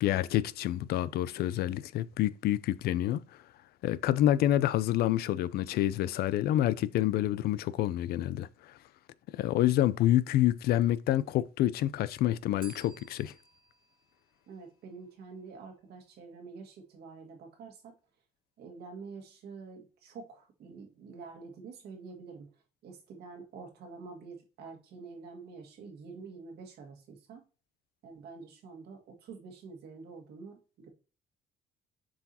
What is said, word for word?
bir erkek için bu daha doğrusu özellikle büyük büyük yükleniyor. E, kadınlar genelde hazırlanmış oluyor buna çeyiz vesaireyle ama erkeklerin böyle bir durumu çok olmuyor genelde. E, o yüzden bu yükü yüklenmekten korktuğu için kaçma ihtimali çok yüksek. Evet, benim kendi arkadaş çevreme yaş itibariyle bakarsak evlenme yaşı çok ilerlediğini söyleyebilirim. Eskiden ortalama bir erkeğin evlenme yaşı yirmi yirmi beş arasıysa yani bence şu anda otuz beşin üzerinde olduğunu